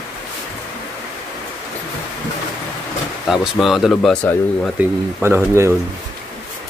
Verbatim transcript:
Tapos mga dalubhasa, yung ating panahon ngayon,